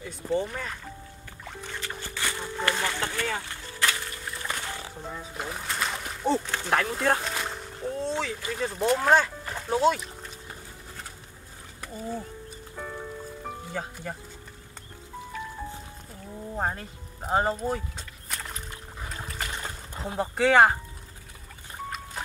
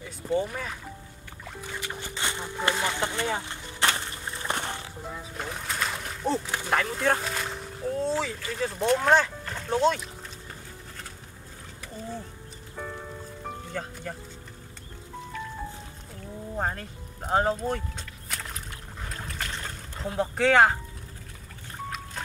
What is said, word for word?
Is bom ya. Belum matang nih ya. Sebenarnya sebom. Uh, ndai mu tira. Ui, ini sebom lah. Lo ui. Uh. Iya, iya. Uh, ani. Alo ui. Không bọc kia à.